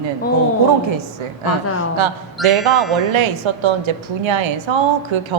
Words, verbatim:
뭐 그런 케이스. 맞아요. 그러니까 내가 원래 있었던 이제 분야에서 그 경